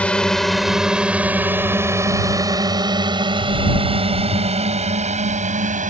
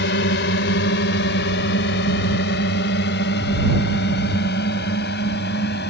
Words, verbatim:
(no speech)